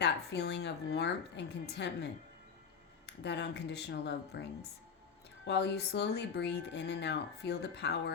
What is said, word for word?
that feeling of warmth and contentment that unconditional love brings. While you slowly breathe in and out, feel the power